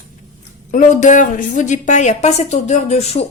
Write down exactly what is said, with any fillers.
L'odeur, je vous dis pas, il n'y a pas cette odeur de chou